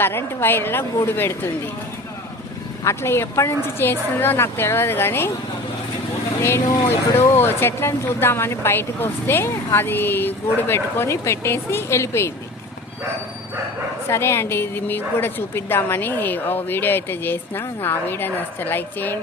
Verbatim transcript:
Current వైర్లా గూడు పెడుతుంది. అట్లా ఎప్పటి నుంచి చేస్తుందో నాకు తెలియదు, కానీ నేను ఇప్పుడు చెట్లను చూద్దామని బయటకు వస్తే అది గూడు పెట్టుకొని పెట్టేసి వెళ్ళిపోయింది. సరే అండి, ఇది మీకు కూడా చూపిద్దామని ఓ వీడియో అయితే చేసిన. నా వీడియోని వస్తే లైక్ చేయండి.